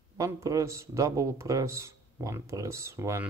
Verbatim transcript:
one press, double press, one press when